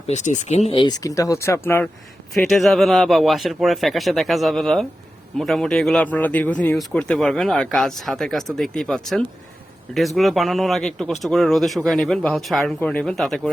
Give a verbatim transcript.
Pastry skin. এই স্কিনটা হচ্ছে আপনার ফেটে যাবে না বা ওয়াশের পরে ফ্যাকাশে দেখা যাবে না, মোটামুটি এগুলো আপনারা দীর্ঘদিন ইউজ করতে পারবেন। আর কাজ, হাতের কাজ তো দেখতেই পাচ্ছেন। ড্রেসগুলো বানানোর আগে একটু কষ্ট করে রোদে শুকায় নেবেন বা হচ্ছে আয়রন করে নেবেন, তাতে করে